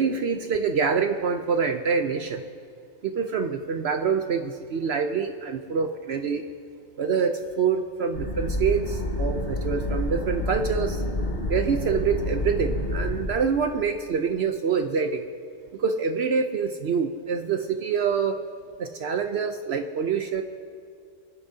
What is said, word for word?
It feels like a gathering point for the entire nation. People from different backgrounds make the city lively and full of energy. Whether it's food from different states or festivals from different cultures, Delhi celebrates everything, and that is what makes living here so exciting. Because every day feels new. As the city uh, has challenges like pollution,